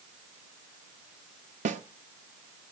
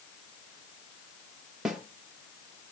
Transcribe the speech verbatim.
(no speech)